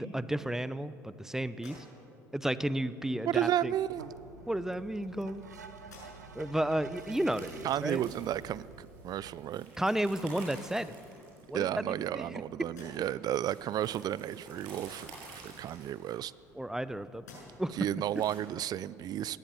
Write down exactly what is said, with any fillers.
a different animal but the same beast. It's like, can you be adapting? What does that mean? What does that mean, Cole? But uh, you know that. Kanye right? was in that com commercial, right? Kanye was the one that said. What yeah, I know. Yeah, I know what that means. Yeah, that, that commercial didn't age very well for, for Kanye West. Or either of them. He is no longer the same beast.